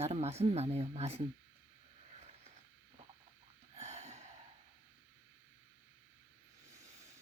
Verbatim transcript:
나름 맛은 나네요. 맛은.